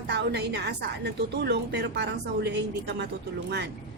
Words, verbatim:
tao na inaasahan ng tutulong pero parang sa huli ay hindi ka matutulungan.